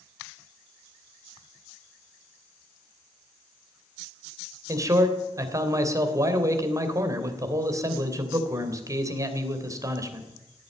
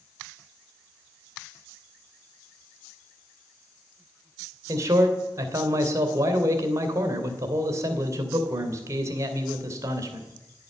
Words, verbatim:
In short, I found myself wide awake in my corner with the whole assemblage of bookworms gazing at me with astonishment.